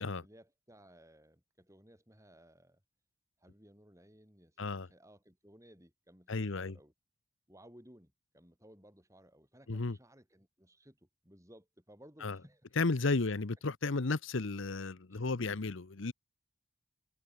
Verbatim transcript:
آه. اللي هي بتاع كانت أغنية اسمها حبيبي يا نور العين يا سلام آه. آه كانت الأغنية دي، كان مطوّل أيوه، شعره أيوه. أوي، وعوّدوني كان مطوّل برضه شعره أوي، فأنا كان اهم. شعري كان نسخته بالضبط، فبرضه آه، بتعمل زيه يعني بتروح تعمل نفس ال اللي هو بيعمله ال